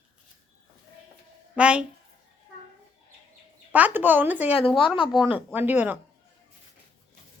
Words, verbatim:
பாய். பார்த்து போ, ஒன்றும் செய்யாது. ஓரமாக போகணும், வண்டி வரும்.